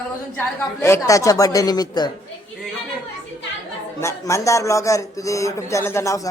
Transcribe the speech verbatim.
एकताच्या birthday निमित्त Mandar blogger तुझे YouTube चॅनलचं नाव सांग.